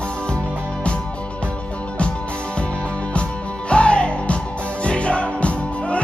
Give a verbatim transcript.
(no speech)